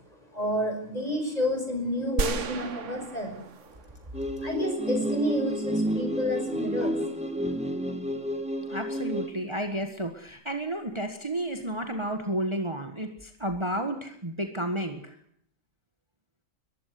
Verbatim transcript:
or they show us a new version of ourselves. I guess destiny uses people as mirrors. Absolutely, I guess so. And you know, destiny is not about holding on, it's about becoming.